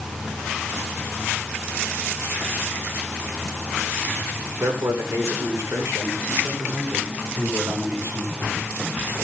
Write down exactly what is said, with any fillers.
Therefore, the day that we research them, we were on